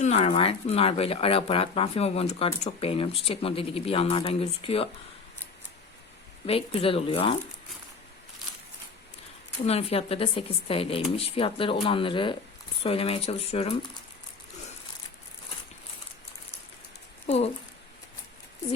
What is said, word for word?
Bunlar var. Bunlar böyle ara aparat. Ben firma boncuklarda çok beğeniyorum. Çiçek modeli gibi yanlardan gözüküyor. Ve güzel oluyor. Bunların fiyatları da sekiz TL'ymiş. Fiyatları olanları söylemeye çalışıyorum. Bu